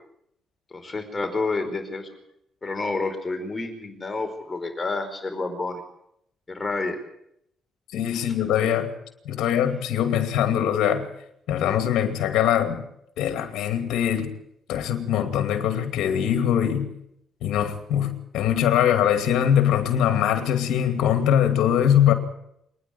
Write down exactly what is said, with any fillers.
Entonces trato de, de hacer eso. Pero no, bro, estoy muy indignado por lo que acaba de hacer Bad Bunny. Qué rabia. Sí, sí, yo todavía, yo todavía sigo pensándolo, o sea, de verdad no se me saca la, de la mente todo ese montón de cosas que dijo y, y no, uf, es mucha rabia, ojalá hicieran de pronto una marcha así en contra de todo eso para